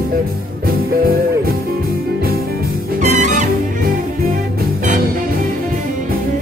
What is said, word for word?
(no speech)